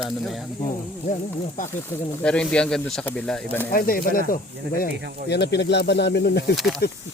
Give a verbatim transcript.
Ano na yan? Oh. Yan, yung packet na ganun. Pero hindi hanggang doon sa kabila, iba na yan. Ay, hindi, iba na ito. Iba yan. Yan ang pinaglaban namin noon.